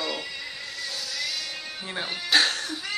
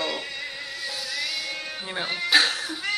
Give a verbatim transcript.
you know.